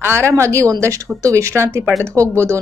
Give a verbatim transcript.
ಆರಾಮಾಗಿ ಒಂದಷ್ಟು ಹೊತ್ತು ವಿಶ್ರಾಂತಿ ಪಡೆದು ಹೋಗ್ಬೋದು